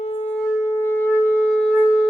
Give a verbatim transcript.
(no speech)